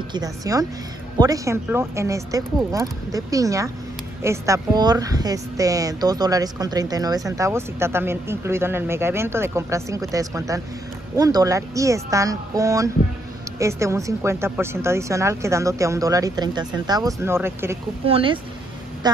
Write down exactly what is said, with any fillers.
liquidación. Por ejemplo, en este jugo de piña está por este, dos dólares con treinta y nueve centavos y está también incluido en el mega evento de comprar cinco y te descuentan un dólar y están con este, un cincuenta por ciento adicional quedándote a un dólar y treinta centavos. No requiere cupones.